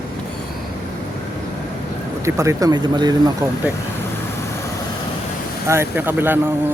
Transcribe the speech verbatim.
Buti pa rito medyo malilim ng konti. Ah, ito yung kabila ng